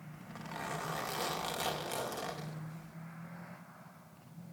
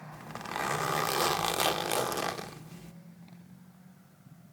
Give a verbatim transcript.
(no speech)